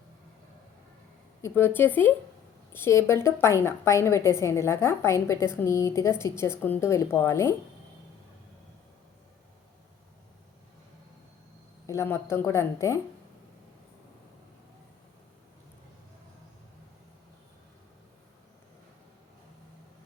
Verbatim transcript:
ఇప్పుడు వచ్చేసి shape belt పైన పైన పెట్టేసేయండి. ఇలాగా పైన పెట్టేసుకుని నీట్గా స్టిచ్ చేసుకుంటూ వెళ్ళిపోవాలి. ఇలా మొత్తం కూడా అంతే.